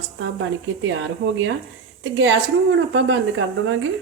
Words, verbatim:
Pasta ਬਣ ਕੇ ਤਿਆਰ ਹੋ ਗਿਆ ਤੇ ਗੈਸ ਨੂੰ ਹੁਣ ਆਪਾਂ ਬੰਦ ਕਰ ਦੇਵਾਂਗੇ।